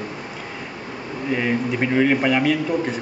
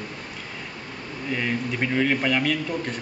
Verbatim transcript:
eh, disminuir el empañamiento, que se